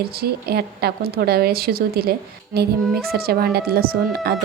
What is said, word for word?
मिरची ह्यात टाकून थोडा वेळ शिजू दिले आणि मिक्सरच्या भांड्यात लसूण